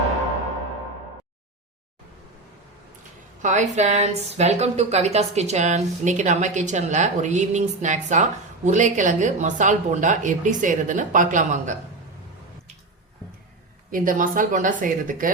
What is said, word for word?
Hi friends, welcome to Kavidas kitchen. இன்னைக்கு நம்ம கிச்சன்ல ஒரு ஈவினிங் ஸ்நாக்ஸா உருளைக்கிழங்கு மசால் போண்டா எப்படி செய்யறதுன்னு பார்க்கலாம் வாங்க. இந்த மசால் போண்டா செய்யறதுக்கு